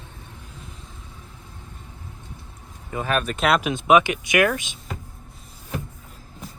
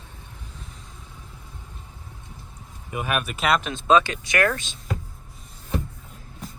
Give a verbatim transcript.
You'll have the captain's bucket chairs.